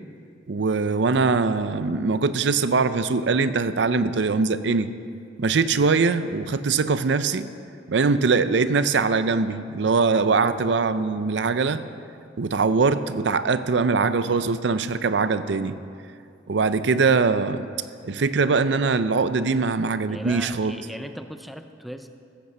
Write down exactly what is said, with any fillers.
و... وانا ما كنتش لسه بعرف اسوق، قال لي انت هتتعلم بالطريقه، قام زقني. مشيت شويه وخدت ثقه في نفسي، بعدين قمت لا- لقيت نفسي على جنبي، اللي هو وقعت بقى من من العجله واتعورت واتعقدت بقى من العجل خالص، قلت انا مش هركب عجل تاني. وبعد كده الفكره بقى ان انا العقده دي ما ما يعني عجبتنيش بقى إيه؟ خالص. يعني انت ما كنتش عارف توازن؟